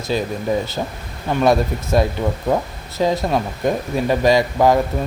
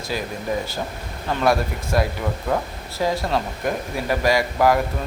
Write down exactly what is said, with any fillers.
ചെയ്തതിൻ്റെ ശേഷം നമ്മളത് ഫിക്സ് ആയിട്ട് വെക്കുക. ശേഷം നമുക്ക് ഇതിൻ്റെ ബാക്ക് ഭാഗത്ത്